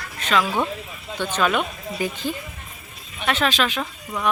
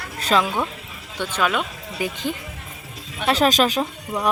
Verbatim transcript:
সঙ্গ। তো চলো দেখি, আসো আসো আসো।